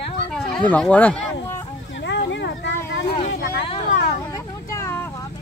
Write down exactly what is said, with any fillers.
Nhưng mà qua đây.